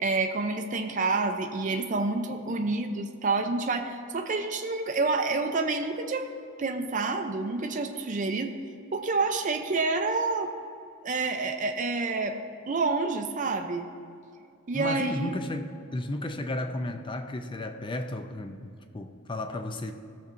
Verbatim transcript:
É, como eles têm casa e eles são muito unidos e tal, a gente vai. Só que a gente nunca. Eu, eu também nunca tinha pensado, nunca tinha sugerido, porque eu achei que era é, é, é, longe, sabe? E Mas eles nunca, aí. che- eles nunca chegaram a comentar que seria perto, ou, tipo, falar pra você